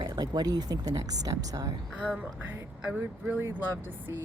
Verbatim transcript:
Like, what do you think the next steps are? Um, I, I would really love to see